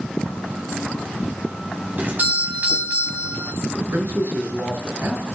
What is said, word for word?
Principally walk the path.